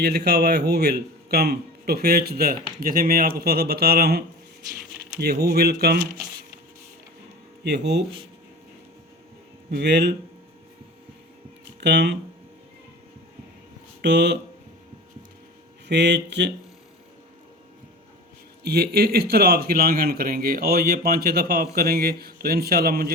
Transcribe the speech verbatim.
ये लिखा हुआ है who will come to fetch the, जैसे मैं आपको थोड़ा सा बता रहा हूँ, ये हु विल कम, ये who will come to fetch, ये इस तरह आप इसकी लॉन्ग हैंड करेंगे और ये पाँच छः दफ़ा आप करेंगे तो इंशाल्लाह मुझे